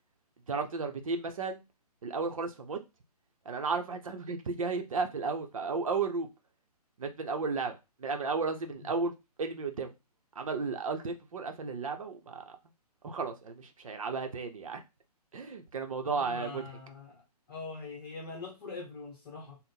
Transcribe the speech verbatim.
ضربت ضربتين مثلا الاول خالص فمت. يعني انا اعرف واحد صاحبي كان جاي بتاع في الاول او اول روب مات من اول لعبه، من اول قصدي من اول انمي قدامه، عمل الت اف اربعة قفل اللعبه وما وخلاص يعني مش مش هيلعبها تاني يعني. كان الموضوع مضحك. اه هي هي ما نوت فور ايفري الصراحه.